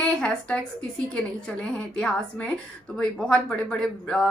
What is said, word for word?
hashtags किसी के नहीं चले हैं इतिहास में, तो भाई बहुत बड़े बड़े